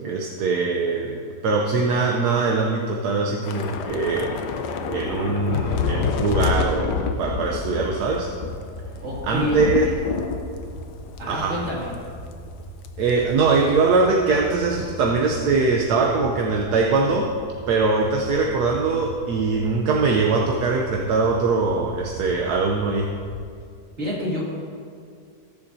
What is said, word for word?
Este, pero sí, nada, nada del ámbito tal así como que en un, en un lugar para, para estudiarlo, ¿sabes? Okay. Antes... Ah, cuéntame. Eh, no, iba a hablar de que antes de eso también este, estaba como que en el taekwondo, pero ahorita estoy recordando y nunca me llegó a tocar enfrentar a otro este, alumno ahí. Mira que yo